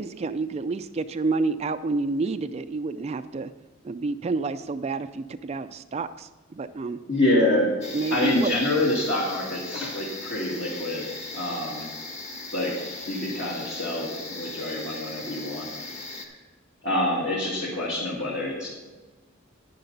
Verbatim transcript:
account, you could at least get your money out when you needed it. You wouldn't have to be penalized so bad if you took it out of stocks. But um, yeah, I mean, generally the stock market's like pretty liquid. Um, like you could kind of sell and withdraw your money whenever you want. Um, it's just a question of whether it's